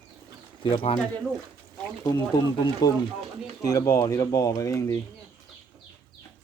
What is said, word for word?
ทีละพันปุ่มปุ่มปุ่มปุ่มทีละบ่อทีละบ่อไปก็ยังดี